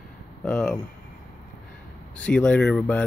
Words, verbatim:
Um, see you later, everybody.